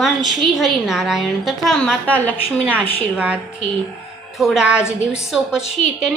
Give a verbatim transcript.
ભગવાન શ્રી હરિનારાયણ તથા માતા લક્ષ્મીના આશીર્વાદથી થોડા જ દિવસો પછી તેની